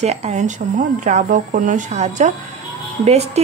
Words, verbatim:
যে আইনসমূহ দ্রাবক কোনো সাহায্য বেশটি